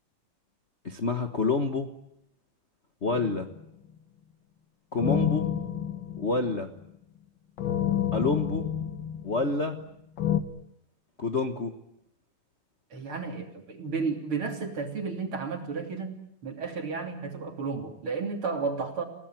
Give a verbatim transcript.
اسمها كولومبو ولا كومومبو ولا ألومبو ولا كودونكو؟ يعني بال- بنفس الترتيب اللي انت عملته ده كده من الاخر، يعني هتبقى كولومبو، لان انت وضحتها.